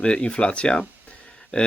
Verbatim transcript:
inflacja.